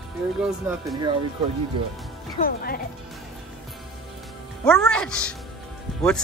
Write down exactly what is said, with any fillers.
Here goes nothing. Here, I'll record you do it. What? We're rich! What's